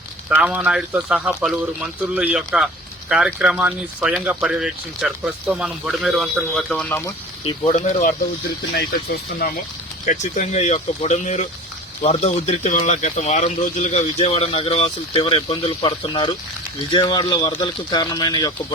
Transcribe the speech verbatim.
రామానాయుడుతో సహా పలువురు మంత్రులు ఈ యొక్క కార్యక్రమాన్ని స్వయంగా పర్యవేక్షించారు. ప్రస్తుతం మనం బుడమేరు వంతెన వద్ద ఉన్నాము. ఈ బుడమేరు వరద ఉధృతిని అయితే చూస్తున్నాము. ఖచ్చితంగా ఈ యొక్క బుడమేరు వరద ఉధృతి వల్ల గత వారం రోజులుగా విజయవాడ నగరవాసులు తీవ్ర ఇబ్బందులు పడుతున్నారు. విజయవాడలో వరదలకు కారణమైన ఈ యొక్క